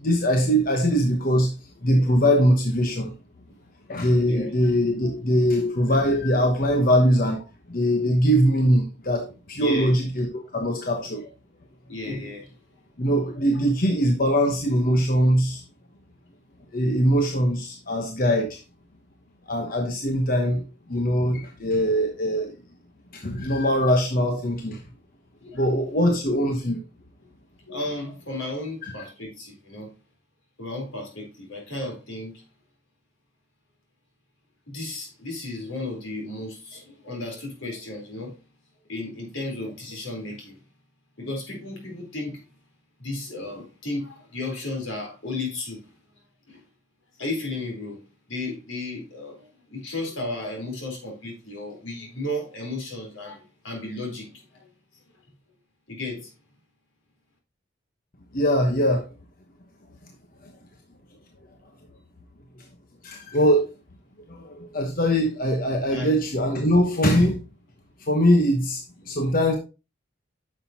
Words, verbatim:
This I see I see this because they provide motivation. They they, they, they provide they outline values, and they, they give meaning that pure Yeah, logic alone cannot capture. yeah, yeah. You know, the, the key is balancing emotions, eh, emotions as guide, and at the same time, you know, uh, uh, normal rational thinking. But what's your own view? Um, from my own perspective, you know, from my own perspective, I kind of think this this is one of the most understood questions, you know, in, in terms of decision making. Because people people think this um think the options are only two. Are you feeling me, bro? They they uh, we trust our emotions completely, or we ignore emotions and and be logic. You get? Yeah, yeah. Well, I totally I, I, I And get you. And you know, for me, for me, it's sometimes